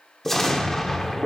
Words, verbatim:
(no speech)